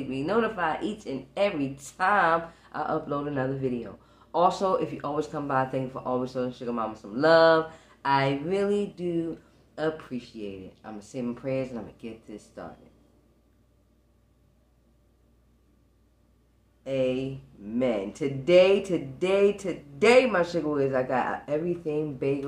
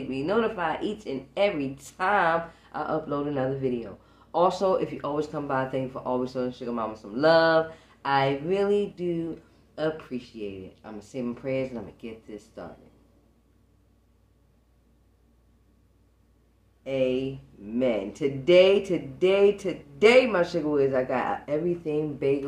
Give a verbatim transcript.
Be notified each and every time I upload another video. Also, if you always come by, thank you for always showing Sugar Mama some love. I really do appreciate it. I'm going to say my prayers and I'm going to get this started. Amen. Today, today, today, my sugar whiz, I got everything bagel.